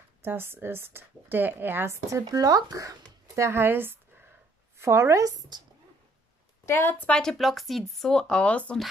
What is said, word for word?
Das ist der erste Block, der heißt Forest. Der zweite Block sieht so aus und